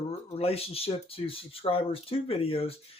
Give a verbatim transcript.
relationship to subscribers to videos